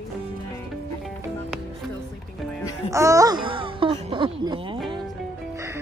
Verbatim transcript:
Oh.